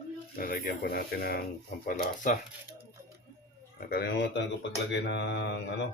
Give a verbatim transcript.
Lalagyan po natin ng pampalasa. Nakalimutan ko paglagay ng ano